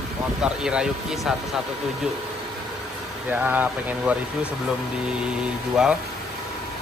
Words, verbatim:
motor Irayuki seratus tujuh belas. Ya pengen gua review sebelum dijual.